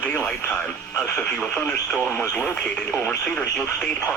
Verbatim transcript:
daylight time, a severe thunderstorm was located over Cedar Hill State Park.